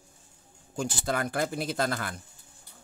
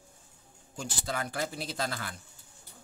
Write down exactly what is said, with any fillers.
kunci setelan klep ini kita nahan.